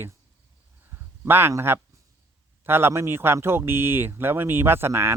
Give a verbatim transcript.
บ้างนะครับถ้าเราไม่มีความโชคดีแล้วไม่มีวาสนา